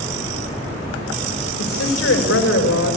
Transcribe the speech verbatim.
His sister and brother-in-law